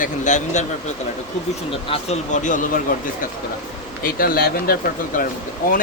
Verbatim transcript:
দেখেন lavender purple কালারটা খুবই সুন্দর, আসল বডি অল ওভার গর্জিয়াস কাজ করা। এইটা ল্যাভেন্ডার পার্পল কালারের মধ্যে অনেক